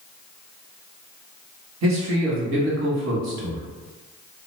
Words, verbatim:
History of the Biblical Folk Story.